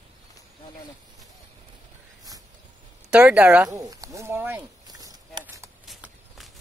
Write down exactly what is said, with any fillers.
No, no, no. Third, Ara? Oh, no more line.